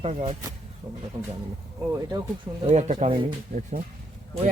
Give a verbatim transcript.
একটা গাছ সব রকম কামিনী। ও এটাও খুব সুন্দর। ওই একটা কামিনী দেখছো?